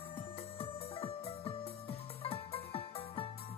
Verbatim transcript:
(no speech)